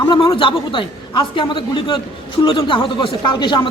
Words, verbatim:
আমরা মানুষ যাবো কোথায়? আজকে আমাদের গুলি করে ষোলো জনকে আহত করছে, কালকে এসে আমাদের